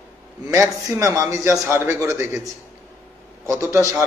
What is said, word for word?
maximum আমি যা survey করে দেখেছি, কতটা